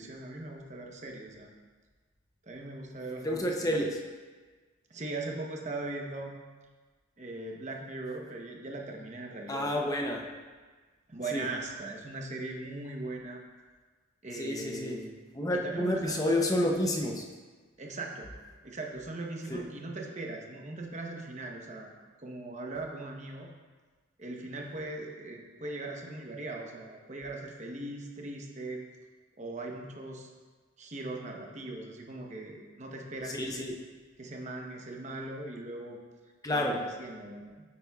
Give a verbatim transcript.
A mí me gusta ver series ya. También me gusta ver ¿Te gusta ver bastantes series? series? Sí, hace poco estaba viendo eh, Black Mirror, pero ya, ya la terminé en realidad. Ah, buena. Sí, Buenaza, es una serie muy buena. sí, sí, Eh, sí. Un, y también me un gusta. episodio son loquísimos. Exacto, exacto, son loquísimos y no Sí. te esperas, no, no te esperas el final. O sea, como hablaba con un amigo, el final puede, eh, puede llegar a ser muy variado. O sea, puede llegar a ser feliz, triste, o hay muchos giros narrativos, así como que no te esperas que Sí, ese, sí. que ese man es el malo y luego termina Claro. siéndolo, ¿no?